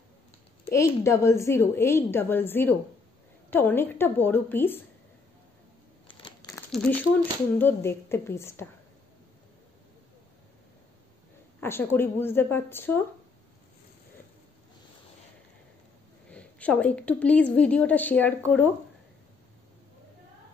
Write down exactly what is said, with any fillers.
Eight double zero eight double zero এটা অনেকটা বড় পিস, ভীষণ সুন্দর দেখতে পিসটা। আশা করি বুঝতে পারছো। সবাই একটু প্লিজ ভিডিওটা শেয়ার করো।